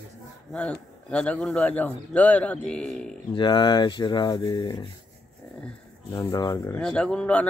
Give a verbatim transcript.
राधा कुंड आ जाओ। जय राधे, जय श्री राधे। धन्यवाद। राधा कुंड